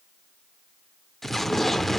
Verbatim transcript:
(no speech)